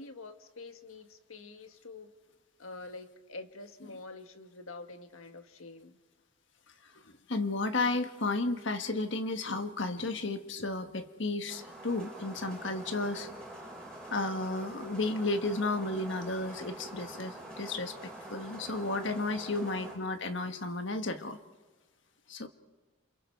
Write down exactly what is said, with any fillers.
Workspace needs space to uh, like address small issues without any kind of shame. And what I find fascinating is how culture shapes uh, pet peeves too. In some cultures, uh, being late is normal, in others, it's dis- disrespectful. So, what annoys you might not annoy someone else at all. So,